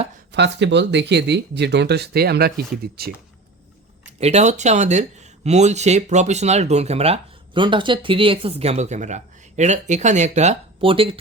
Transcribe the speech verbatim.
First of all দেখিয়ে দিই যে ড্রোনটার সাথে আমরা কী কী দিচ্ছি। এটা হচ্ছে আমাদের মূল সেই প্রফেশনাল ড্রোন ক্যামেরা। ড্রোনটা হচ্ছে থ্রি এক্সেস গ্যাম্বল ক্যামেরা। এটা এখানে একটা প্রোটেক্ট